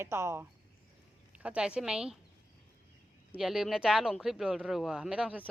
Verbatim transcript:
ต่อเข้าใจใช่ไหมอย่าลืมนะจ๊ะลงคลิปรัวๆไม่ต้อง